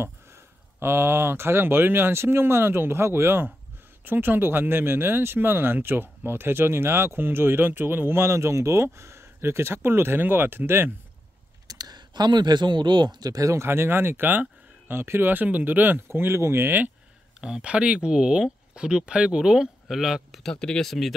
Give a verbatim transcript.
어, 가장 멀면 한 십육만 원 정도 하고요. 충청도 간내면은 십만 원 안쪽, 뭐 대전이나 공조 이런 쪽은 오만 원 정도 이렇게 착불로 되는 것 같은데, 화물 배송으로 이제 배송 가능하니까 어, 필요하신 분들은 공일공 팔이구오 구육팔구로 연락 부탁드리겠습니다.